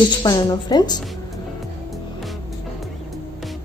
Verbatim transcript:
Stitch பண்ணனும் friends.